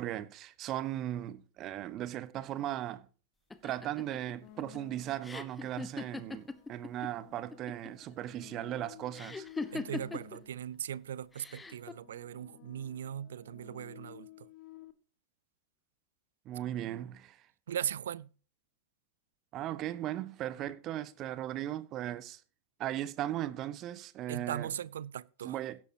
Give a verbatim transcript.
porque son, eh, de cierta forma, tratan de profundizar, ¿no? No quedarse en, en una parte superficial de las cosas. Estoy de acuerdo, tienen siempre dos perspectivas, lo puede ver un niño, pero también lo puede ver un adulto. Muy bien. Gracias, Juan. Ah, ok, bueno, perfecto, este, Rodrigo, pues ahí estamos entonces. eh, Estamos en contacto. voy,